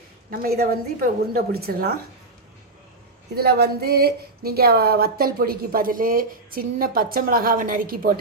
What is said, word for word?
நம்ம இதை வந்து இப்போ உருண்டை பிடிச்சிடலாம். இதில் வந்து நீங்கள் வத்தல் பொடிக்கு பதில் சின்ன பச்சை மிளகாவை நறுக்கி போட்டு